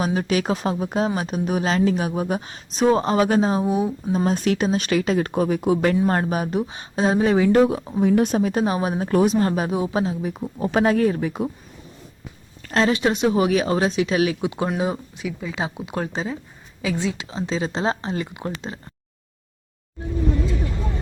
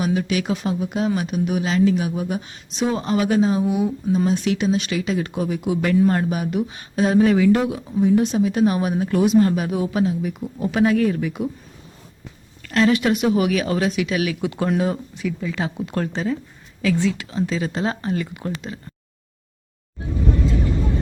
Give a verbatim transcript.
ಒಂದು take off ಆಗುವಾಗ ಮತ್ತೊಂದು ಲ್ಯಾಂಡಿಂಗ್ ಆಗುವಾಗ. ಸೊ ಆವಾಗ ನಾವು ನಮ್ಮ ಸೀಟನ್ನು ಸ್ಟ್ರೈಟಾಗಿ ಇಟ್ಕೋಬೇಕು, ಬೆಂಡ್ ಮಾಡಬಾರ್ದು. ಅದಾದಮೇಲೆ ವಿಂಡೋ ವಿಂಡೋ ಸಮೇತ ನಾವು ಅದನ್ನು ಕ್ಲೋಸ್ ಮಾಡಬಾರ್ದು, ಓಪನ್ ಆಗಬೇಕು, ಓಪನ್ ಆಗೇ ಇರಬೇಕು. ಆರೋಸ್ಟರ್ಸು ಹೋಗಿ ಅವರ ಸೀಟಲ್ಲಿ ಕೂತ್ಕೊಂಡು ಸೀಟ್ ಬೆಲ್ಟ್ ಹಾಕಿ ಕೂತ್ಕೊಳ್ತಾರೆ. ಎಕ್ಸಿಟ್ ಅಂತ ಇರುತ್ತಲ್ಲ ಅಲ್ಲಿ ಕೂತ್ಕೊಳ್ತಾರೆ.